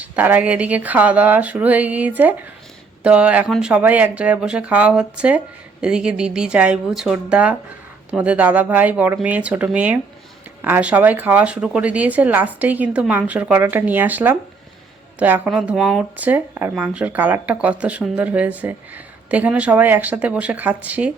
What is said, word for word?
তার আগে এদিকে খাওয়া দাওয়া শুরু হয়ে গিয়েছে। তো এখন সবাই এক জায়গায় বসে খাওয়া হচ্ছে। এদিকে দিদি, জাইবু, ছোটদা, তোমাদের দাদা ভাই, বড় মেয়ে, ছোট মেয়ে আর সবাই খাওয়া শুরু করে দিয়েছে। লাস্টেই কিন্তু মাংসর কড়াটা নিয়ে আসলাম। তো এখনও ধোঁয়া উঠছে আর মাংসর কালারটা কত সুন্দর হয়েছে। তো এখানে সবাই একসাথে বসে খাচ্ছি।